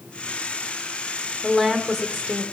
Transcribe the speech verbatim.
The lamp was extinct.